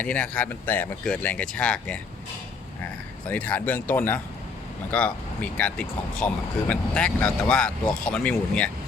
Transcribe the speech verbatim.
ที่หน้าคาร์ดมันแตกมันเกิดแรงกระชากไงสันนิษฐานเบื้องต้นนะมันก็มีการติดของคอมคือมันแตกแล้วแต่ว่าตัวคอมมันไม่หมุนไง